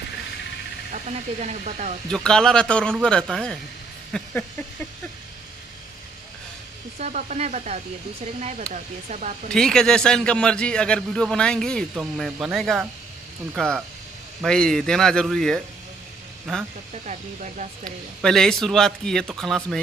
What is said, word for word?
अपना के जाने का बताओ। जो काला रहता है और रंगुआ रहता है सब अपना बता दिए, दूसरे को नहीं बता दिए, सब आप। ठीक है, जैसा इनका मर्जी। अगर वीडियो बनाएंगी तो मैं बनेगा, उनका भाई देना जरूरी है। हाँ, कब तक आदमी बर्दाश्त करेगा। पहले यही शुरुआत की है तो खलास में